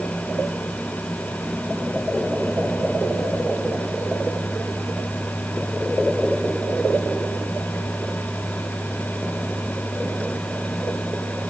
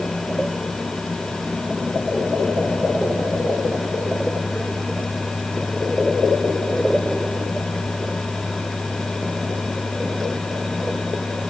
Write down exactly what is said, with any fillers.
(no speech)